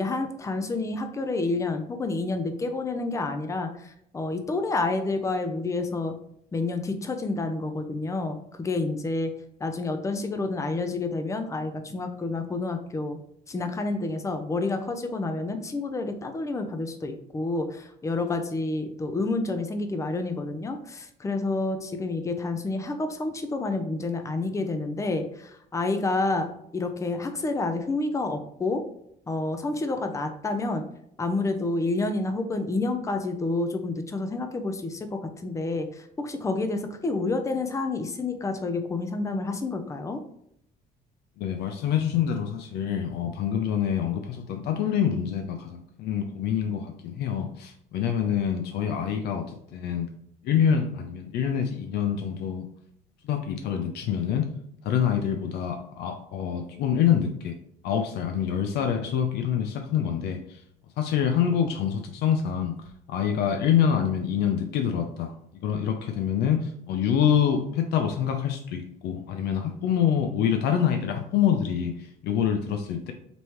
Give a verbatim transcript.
한 단순히 학교를 일 년 혹은 이 년 늦게 보내는 게 아니라 어, 이 또래 아이들과의 무리에서 몇 년 뒤처진다는 거거든요. 그게 이제 나중에 어떤 식으로든 알려지게 되면 아이가 중학교나 고등학교 진학하는 등에서 머리가 커지고 나면은 친구들에게 따돌림을 받을 수도 있고 여러 가지 또 의문점이 생기기 마련이거든요. 그래서 지금 이게 단순히 학업 성취도만의 문제는 아니게 되는데 아이가 이렇게 학습에 아직 흥미가 없고 어, 성취도가 낮다면 아무래도 일 년이나 혹은 이 년까지도 조금 늦춰서 생각해 볼 수 있을 것 같은데 혹시 거기에 대해서 크게 우려되는 사항이 있으니까 저에게 고민 상담을 하신 걸까요? 네, 말씀해 주신 대로 사실 어, 방금 전에 언급하셨던 따돌림 문제가 가장 큰 고민인 것 같긴 해요. 왜냐면은 저희 아이가 어쨌든 일 년 아니면 일 년 내지 이 년 정도 초등학교 입학을 늦추면은 다른 아이들보다 아, 어, 조금 일 년 늦게 아홉 살 아니면 열 살에 초등학교 일 학년을 시작하는 건데 사실 한국 정서 특성상 아이가 일 년 아니면 이 년 늦게 들어왔다. 이거 이렇게 되면은 어, 유급했다고 생각할 수도 있고 아니면 학부모 오히려 다른 아이들의 학부모들이 요거를 들었을 때